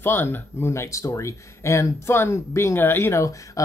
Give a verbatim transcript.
fun Moon Knight story. And fun being, uh, you know, uh,